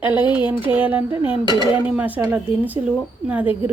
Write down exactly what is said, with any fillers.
అలాగే ఏం చేయాలంటే నేను బిర్యానీ మసాలా దినుసులు నా దగ్గర